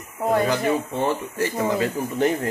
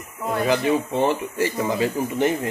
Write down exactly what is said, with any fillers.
Eu já dei o ponto. Eita, mas eu não tô nem vendo.